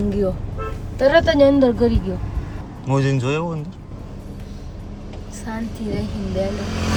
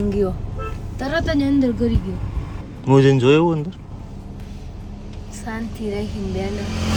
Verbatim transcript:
ગયો તરત જ અંદર કરી ગયો. હું જઈને જોયું અંદર શાંતિ રાખીને બેન.